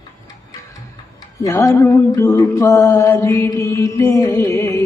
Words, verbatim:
யாருண்டு பாரினிலே